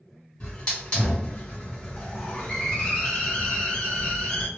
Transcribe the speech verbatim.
(no speech)